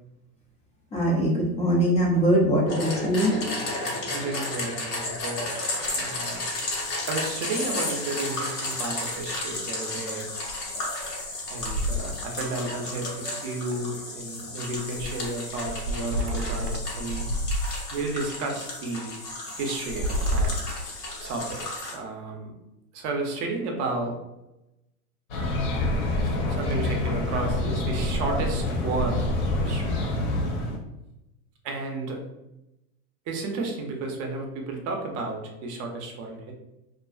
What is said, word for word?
Hi, good morning. I'm good. What about you? Doing great. So, I was studying about a very interesting part of history the other day, and uh, I felt I would share it with you, and maybe you can share your thoughts and your knowledge on it. And we'll discuss the history of that topic. Um, so, I was studying about something which I came across. This is the shortest war in history, and it's interesting because whenever people talk about the shortest war in